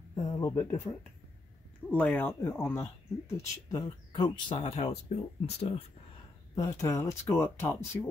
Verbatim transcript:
uh, a little bit different layout on the, the, the coach side, how it's built and stuff. But uh, let's go up top and see what